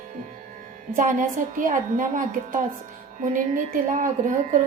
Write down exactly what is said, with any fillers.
जाण्यासाठी आज्ञा मागताच मुनींनी तिला आग्रह करून